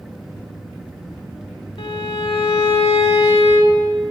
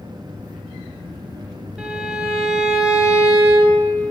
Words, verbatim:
(no speech)